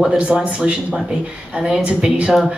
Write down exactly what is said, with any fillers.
what the design solutions might be, and then into beta